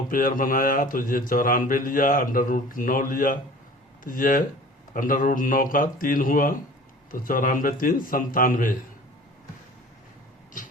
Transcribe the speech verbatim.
Pair बनाया तो ये चौरानवे लिया, अंडर रूट नौ लिया तो ये अंडर रूट नौ का तीन हुआ तो चौरानवे तीन संतानवे।